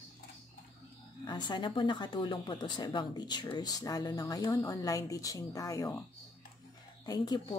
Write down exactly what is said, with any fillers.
Uh, sana po nakatulong po to sa ibang teachers, lalo na ngayon online teaching tayo. Thank you po.